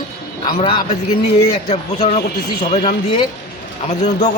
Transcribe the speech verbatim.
আমরা আপনাদেরকে নিয়ে একটা প্রচারণা করতেছি সবাই নাম দিয়ে আমাদের জন্য দোয়া